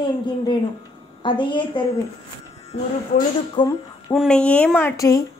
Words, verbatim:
என்கின்றேனோ அதையே தருவேன். ஒரு பொழுதுக்கும் உன்னை ஏமாற்றி